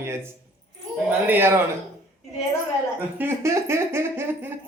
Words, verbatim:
மறுபடியும் ஏற வேணும். இதேதான் வேலை.